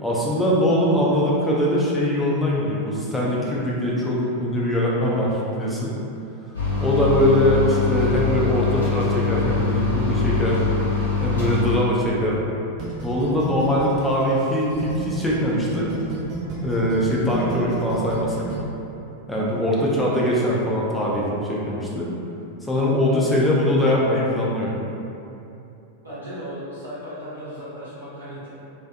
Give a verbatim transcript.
Aslında Nolan anladığım kadarıyla şey yoluna gidiyor. Bu Stanley Kubrick diye çok ünlü bir yönetmen var. Bilirsin. O da böyle işte hem böyle orta sıra çeker, hem böyle ünlü çeker, hem böyle drama çeker. Nolan da normalde tarihi hiç, hiç çekmemişti. Ee, şey Dunkirk falan saymasak. Yani orta çağda geçen falan tarihi çekmemişti. Sanırım Odyssey'le bunu da yapmayı planlıyor.